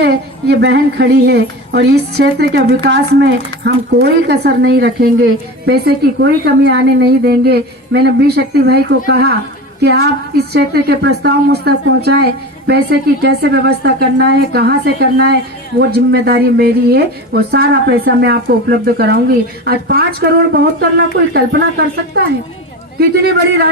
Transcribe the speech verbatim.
ये बहन खड़ी है और इस क्षेत्र के विकास में हम कोई कसर नहीं रखेंगे, पैसे की कोई कमी आने नहीं देंगे। मैंने बी शक्ति भाई को कहा कि आप इस क्षेत्र के प्रस्ताव मुझ तक पहुँचाए, पैसे की कैसे व्यवस्था करना है, कहाँ से करना है, वो जिम्मेदारी मेरी है। वो सारा पैसा मैं आपको उपलब्ध कराऊंगी। आज पाँच करोड़ बहत्तर लाख कोई कल्पना कर सकता है? कितनी बड़ी